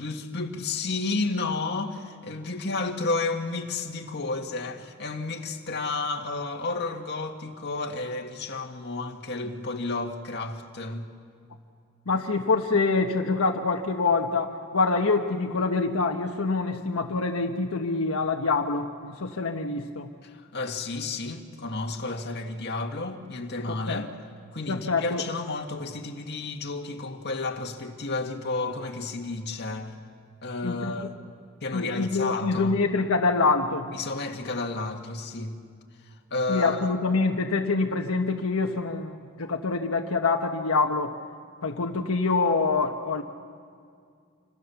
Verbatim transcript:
Sì, no, eh, più che altro è un mix di cose, è un mix tra eh, horror gotico e diciamo anche un po' di Lovecraft. Ma sì, forse ci ho giocato qualche volta. Guarda, io ti dico la verità, io sono un estimatore dei titoli alla Diablo, non so se l'hai mai visto. Eh, sì, sì, conosco la saga di Diablo, niente Ok, male. Quindi ti perfetto. piacciono molto questi tipi di giochi con quella prospettiva tipo, come che si dice, Iso- eh, piano iso- rialzato, Isometrica dall'alto. isometrica dall'altro, sì. Sì, Eh, assolutamente. Te tieni presente che io sono un giocatore di vecchia data di Diablo. Fai conto che io ho